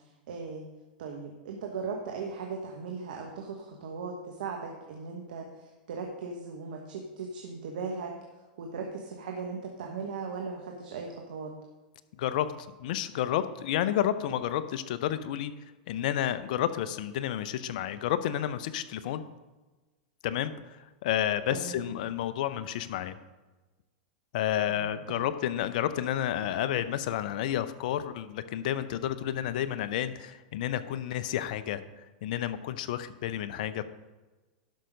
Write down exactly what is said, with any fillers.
آآ طيب أنت جرّبت أي حاجة تعملها أو تاخد خطوات تساعدك إن أنت تركّز وما تشتتش انتباهك وتركّز في الحاجة اللي أنت بتعملها والّا ما خدتش أي خطوات؟ جرّبت، مش جرّبت يعني جرّبت وما جرّبتش تقدري تقولي إن أنا جرّبت بس الدنيا ما مشيتش معايا، جرّبت إن أنا ما امسكش التليفون تمام، آآ بس تمام. الم الموضوع ما مشيش معايا. آآ جرّبت إن جرّبت إن أنا أبعد مثلًا عن أي أفكار، لكن دايمًا تقدري تقولي إن أنا دايمًا قلقان إن أنا أكون ناسي حاجة، إن أنا ما أكونش واخد بالي من حاجة.